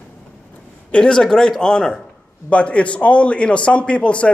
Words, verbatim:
It is a great honor, but it's only, you know, some people say